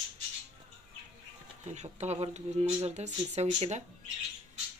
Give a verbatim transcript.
هنحطها برضو بالمنظر ده بس نسوي كده